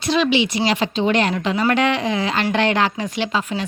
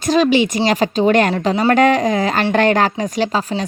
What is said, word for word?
Natural bleaching effect കൂടെയാണ് കേട്ടോ. നമ്മുടെ അണ്ടർ ഐ ഡാർക്ക്നെസ്സിൽ പഫിനെസ്